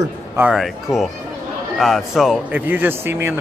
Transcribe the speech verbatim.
All right, cool. Uh, so if you just see me in the